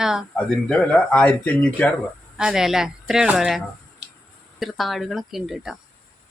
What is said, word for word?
അതിന്റെ വില ആയിരത്തി അഞ്ഞൂറ്റി ആറ് രൂപ. അതെ അല്ലേ, ഇത്രേ ഉള്ളൂ അല്ലേ. ഇത്ര താടുകളൊക്കെ ഉണ്ട് കേട്ടോ.